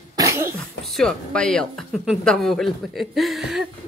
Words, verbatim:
Все, поел. Довольный.